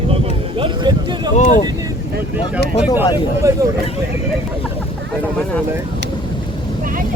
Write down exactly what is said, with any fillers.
हो फोटो